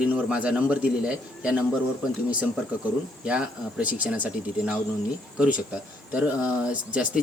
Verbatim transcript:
स्क्रीनवर माझा नंबर दिलेला आहे, या नंबरवर पण तुम्ही संपर्क करून या प्रशिक्षणासाठी तिथे नाव नोंदणी करू शकता। तर जास्तीत